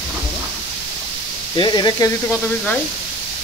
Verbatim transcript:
এটা কেজিতে কত পিস ভাই?